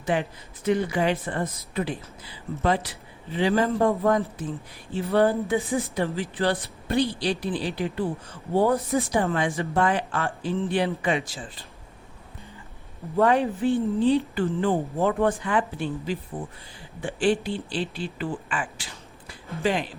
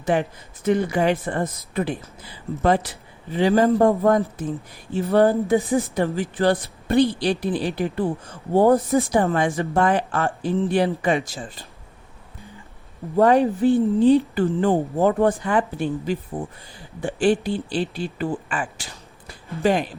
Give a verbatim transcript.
that still guides us today. But remember one thing, even the system which was pre eighteen eighty-two was systemized by our Indian culture. Why we need to know what was happening before the eighteen eighty-two Act.